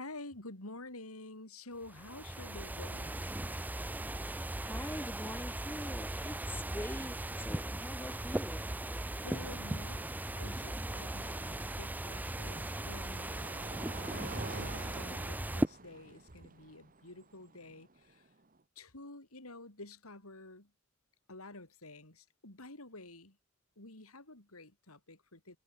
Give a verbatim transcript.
Hi, good morning. So, how's your day going? Hi, good morning too. It's great. So, how about you? Um, this day is going to be a beautiful day to, you know, discover a lot of things. By the way, we have a great topic for today.